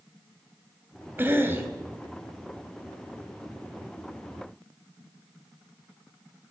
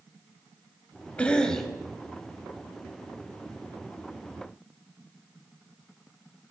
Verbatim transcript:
(no speech)